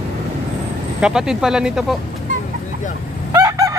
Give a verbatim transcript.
Kapatid pala nito po.